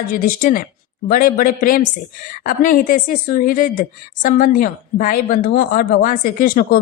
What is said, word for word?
युधिष्ठिर ने बड़े बड़े प्रेम से अपने हितैषी सुहृद संबंधियों, भाई बंधुओं और भगवान श्री कृष्ण को